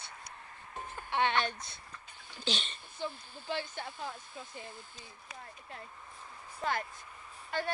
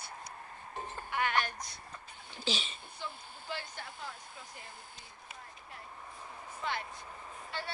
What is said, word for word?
And some the boats set apart across here would be right. Okay, right.